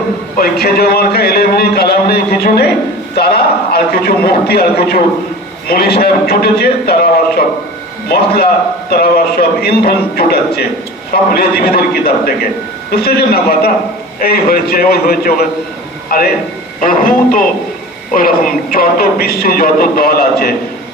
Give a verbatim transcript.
ওই খেজুর মার্কা এলেম নেই, কালাম নেই, কিছু নেই, তারা আর কিছু মুফতি আর কিছু মুলি সাহেব জুটেছে, তারা আবার সব মশলা, তারা আবার সব ইন্ধন জুটাচ্ছে সব রেজিবিদের কিতাব থেকে। বুঝতেছেন না কথা? এই হয়েছে, ওই হয়েছে। আরে বহু তো ওই রকম যত বিশ্বে যত দল আছে